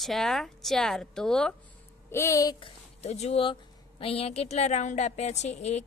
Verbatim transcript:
ઓછા ચાર તો એક. તો જુઓ અહીંયા કેટલા રાઉન્ડ આપ્યા છે? એક,